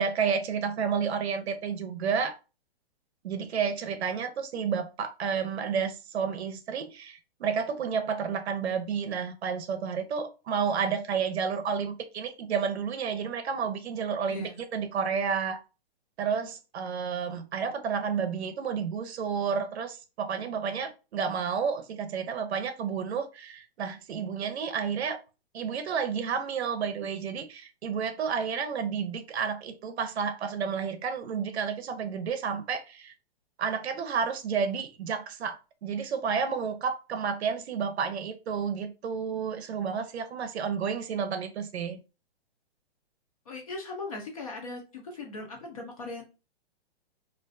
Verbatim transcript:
Ya kayak cerita family oriented-nya juga. Jadi kayak ceritanya tuh si bapak, mmm, ada suami istri, mereka tuh punya peternakan babi. Nah, pada suatu hari tuh mau ada kayak jalur olimpik ini zaman dulunya, jadi mereka mau bikin jalur olimpik Iya. gitu di Korea. Terus, mmm, akhirnya peternakan babinya itu mau digusur, terus pokoknya bapaknya nggak mau, singkat cerita bapaknya kebunuh. Nah, si ibunya nih akhirnya ibunya tuh lagi hamil by the way, jadi ibunya tuh akhirnya ngedidik anak itu pas la pas udah melahirkan, mendidik anak itu sampai gede, sampai anaknya tuh harus jadi jaksa. Jadi supaya mengungkap kematian si bapaknya itu, gitu. Seru banget sih, aku masih ongoing sih nonton itu sih. Oh, itu sama nggak sih kayak ada juga film dra apa, drama Korea